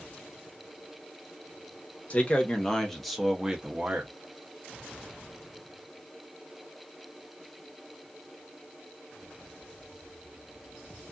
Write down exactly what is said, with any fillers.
Take out your knives and saw away at the wire.